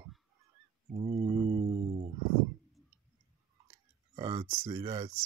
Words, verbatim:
Ooh. Let's see, let's